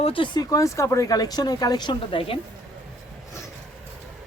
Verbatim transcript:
হচ্ছে সিকোয়েন্স কাপড়ের কালেকশন। এই কালেকশনটা দেখেন,